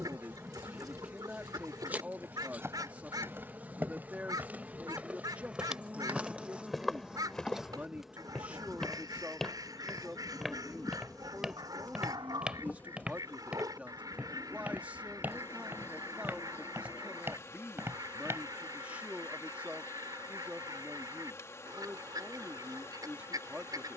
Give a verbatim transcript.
building, we cannot take all the costs and supplement, so that there may be objective ways to get money to be sure of itself is of no use, for its only use is to part with it if not. Why, sir, would not you have found that this cannot be? Money to be sure of itself is of no use, for its only use is to part with it.